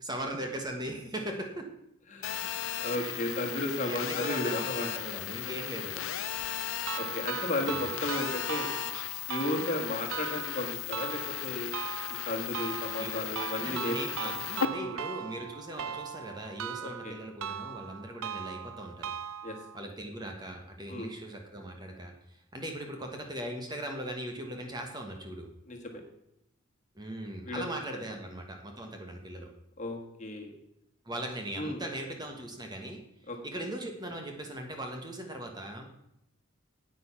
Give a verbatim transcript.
Samaran చెప్పేసన్నీ. Okay. సభ్యులు సమాచారం ఇది సమాచారం ఇంకేం లేదు. ఓకే. అంటే వాళ్ళు మొత్తం ఏంటంటే ప్యూర్‌గా మాట్లాడడానికి పంపిస్తారా? లేకపోతే ఈ సందులు, సమాధానాలు ఇవన్నీ అదే నేర్పిస్తారా? అదే ఇప్పుడు మీరు చూసే చూస్తారు గదా! యూఎస్‌లో ఉన్న ఓకే. పిల్లలు కూడాను వాళ్ళందరూ కూడా ఇలా అయిపోతా ఉంటారు. యెస్. వాళ్ళకి తెలుగు రాక, అటు హ్మ్. ఇంగ్లీషు చక్కగా మాట్లాడక. అంటే ఇప్పుడు ఇప్పుడు కొత్త కొత్తగా ఇన్‌స్టాగ్రామ్‌లో గాని, యూట్యూబ్‌లో గాని చేస్తా ఉన్నారు చూడు. నిజమే. హ్మ్. అలా వీడియోస్ మాట్లాడతారనమాట మొత్తం అంతా కూడాను పిల్లలు. ఓకే. వాళ్ళకి నేను హ్మ్. ఎంత నేర్పిద్దామని చూసినా గాని, ఓకే. ఇక్కడ ఎందుకు చెప్తున్నాను అని చెప్పేసనంటే వాళ్ళని చూసిన తర్వాత